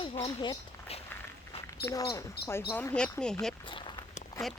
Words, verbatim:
หอมเห็ดพี่น้องข่อยหอมเห็ดนี่เห็ดเห็ด